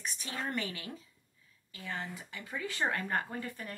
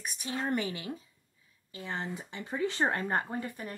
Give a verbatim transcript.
sixteen remaining, and I'm pretty sure I'm not going to finish